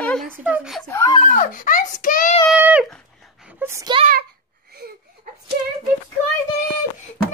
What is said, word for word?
I'm scared. I'm scared. I'm scared of this corner.